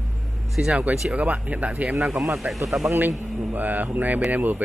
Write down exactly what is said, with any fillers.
Xin chào quý anh chị và các bạn. Hiện tại thì em đang có mặt tại Toyota Bắc Ninh và hôm nay bên em vừa về